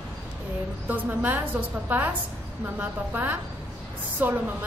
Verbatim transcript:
Eh, dos mamás, dos papás, mamá, papá, solo mamá.